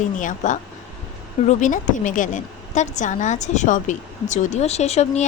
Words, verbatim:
আপা। রুবিনা থেমে গেলেন। তার জানা আছে সবই, যদিও সেসব নিয়ে